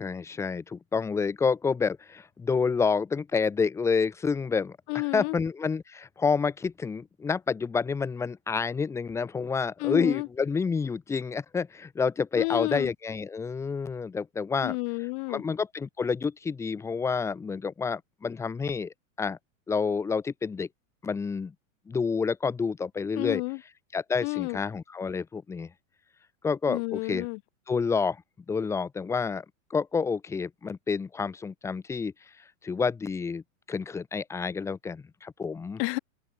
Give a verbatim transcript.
ใช่ๆถูกต้องเลยก็ก็แบบโดนหลอกตั้งแต่เด็กเลยซึ่งแบบ อือฮึ มันมันพอมาคิดถึงณปัจจุบันนี้มันมันอายนิดหนึ่งนะเพราะว่าเฮ้ยอือฮึมันไม่มีอยู่จริงเราจะไปอืเอาได้ยังมไงเออแต่แต่ว่าอืมันมันมก็เป็นกลยุทธ์ที่ดีเพราะว่าเหมือนกับว่ามันทำให้อ่าเราเราที่เป็นเด็กมันดูแล้วก็ดูต่อไปเรื่อยอือฮึๆอยากได้อืมสินค้าของเขาอะไรพวกนี้ก็ก็อืโอเค มโดนหลอกโดนหลอกแต่ว่าก็ก็โอเคมันเป็นความทรงจำที่ถือว่าดีเขินๆอายๆก็แล้วกันครับผม